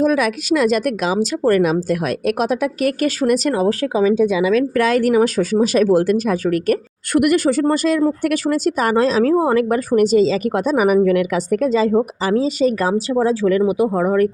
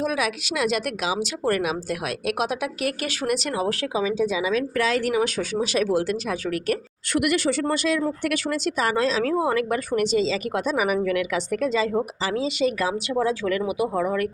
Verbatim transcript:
হলো রাখিস না যাতে গামছা পরে নামতে হয়। এই কথাটা কে কে শুনেছেন অবশ্যই কমেন্টে জানাবেন। প্রায় দিন আমার শ্বশুরমশাই বলতেন শাশুড়িকে। শুধু যে শ্বশুরমশাইয়ের মুখ থেকে শুনেছি তা নয়, আমিও অনেকবার শুনেছি এই একই কথা নানানজনের কাছ থেকে। যাই হোক, আমি সেই গামছা পরা ঝোলের মতো হড়হড়ি